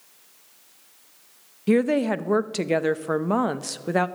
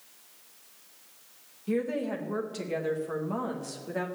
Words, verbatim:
Here they had worked together for months without